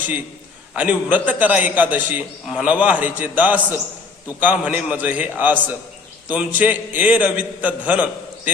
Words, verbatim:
आणि व्रत करा एकादशी, म्हणवा हरीचे दास, तुका म्हणे मज हे आस. तुमचे ए रवित्त धन